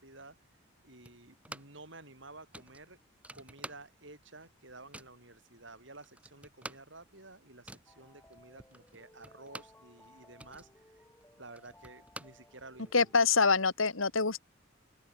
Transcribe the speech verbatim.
y no me animaba a comer comida hecha que daban en la universidad. Había la sección de comida rápida y la sección de comida como que arroz y, y demás. La verdad que ni siquiera lo ¿Qué intento. pasaba? ¿No te, no te gustaba?